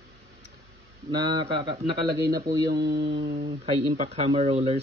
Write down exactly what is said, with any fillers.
Naka, nakalagay na po yung high impact hammer rollers